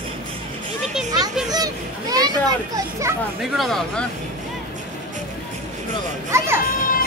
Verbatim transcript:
మీకు కూడా కావాలా?